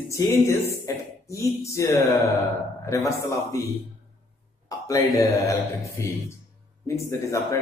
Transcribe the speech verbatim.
changes at each uh, reversal of the applied uh, electric field, means that is applied